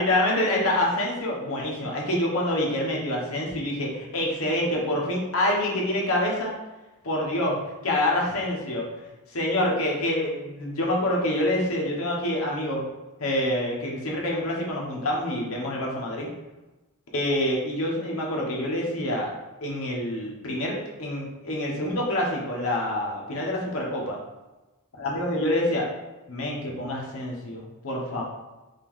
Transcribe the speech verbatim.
Literalmente está Asensio, buenísimo. Es que yo cuando vi que él metió a Asensio, yo dije, excelente, por fin alguien que tiene cabeza, por Dios, que agarra a Asensio. Señor, que, que yo me acuerdo que yo le decía, yo tengo aquí amigos eh, que siempre que hay un clásico nos juntamos y vemos el Barça Madrid. Eh, y yo me acuerdo que yo le decía en el primer, en, en el segundo clásico, en la final de la Supercopa, a amigos que yo le decía, men, que ponga Asensio, por favor.